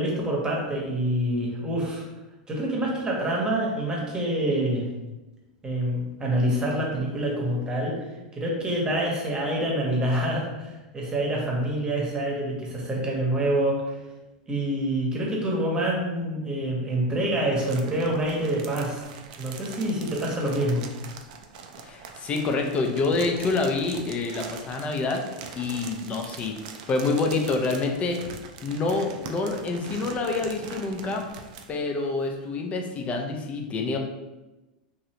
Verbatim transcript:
visto por parte y, uf, yo creo que más que la trama y más que em, analizar la película como tal, creo que da ese aire a Navidad, ese aire a familia, ese aire de que se acerca Año Nuevo. Y creo que Turboman eh, entrega eso, entrega un aire de paz. No sé si, si te pasa lo mismo. Sí, correcto. Yo de hecho la vi eh, la pasada Navidad y no, sí, fue muy bonito. Realmente no, no, en sí no la había visto nunca, pero estuve investigando y sí, tiene